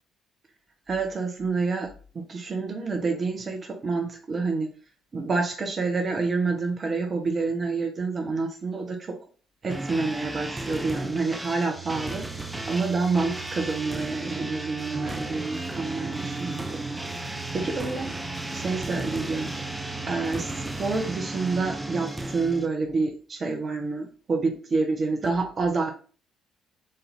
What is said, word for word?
Evet, aslında ya düşündüm de dediğin şey çok mantıklı. Hani başka şeylere ayırmadığın parayı hobilerine ayırdığın zaman aslında o da çok etmemeye başlıyor bir yandan. Hani hala pahalı ama daha mantık kazanıyor yani en azından verdiğin rakamlar düşününce. Peki böyle şey söyleyeceğim. Ee, spor dışında yaptığın böyle bir şey var mı? Hobi diyebileceğimiz daha az